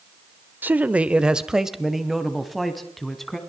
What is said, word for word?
Certainly, it has placed many notable flights to its credit.